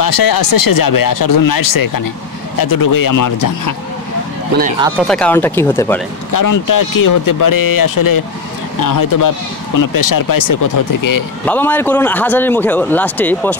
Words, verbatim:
বাসায় আসে সে যাবে, আসার জন্য আসছে এখানে, এতটুকুই আমার জানা। মানে আত্মহত্যার কারণটা কি হতে পারে? কারণটা কি হতে পারে আসলে হয়তো বা কোনো প্রেশার পাইছে কোথাও থেকে। বাবা মায়ের করুণ হাজারের মুখেও লাস্টে